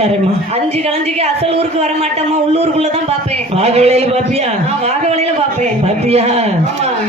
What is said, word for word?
அஞ்சு கலஞ்சிக்கு அசல் ஊருக்கு வர மாட்டேம்மா, உள்ளூருக்குள்ளதான் பாப்பேன். வாகவலையில பாப்பியா? வாகவலையில பாப்பேன். பாப்பியா?